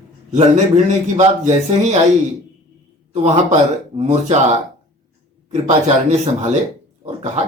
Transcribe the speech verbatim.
लड़ने भिड़ने की बात जैसे ही आई तो वहां पर मोर्चा कृपाचार्य ने संभाले और कहा